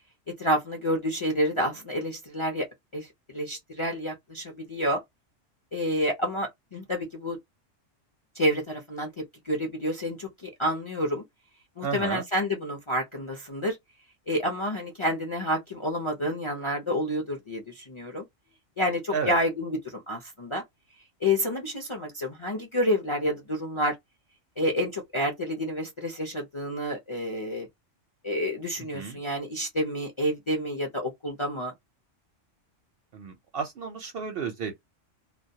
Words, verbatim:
Etrafında gördüğü şeyleri de aslında eleştiriler ya eş eleştirel yaklaşabiliyor. Eee, ama tabii ki bu çevre tarafından tepki görebiliyor. Seni çok iyi anlıyorum. Hı Muhtemelen hı. sen de bunun farkındasındır, eee, ama, hani, kendine hâkim olamadığın yanlar da oluyordur diye düşünüyorum. Yani, çok Evet. yaygın bir durum aslında. Eee, sana bir şey sormak istiyorum. Hangi görevler ya da durumlar, eee, en çok ertelediğini ve stres yaşadığını, eee, eee, Hı hı. düşünüyorsun? Yani, işte mi, evde mi ya da okulda mı? Hımm. Aslında onu şöyle özet